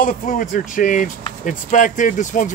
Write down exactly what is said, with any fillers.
All the fluids are changed, inspected. This one's